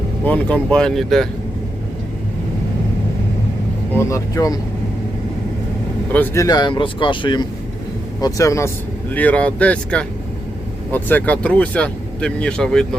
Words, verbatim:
Вон комбайн іде. Вон Артем. Розділяємо, розкашуємо. Оце в нас ліра одеська. Оце катруся. Темніше видно.